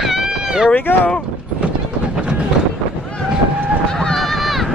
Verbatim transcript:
Here we go.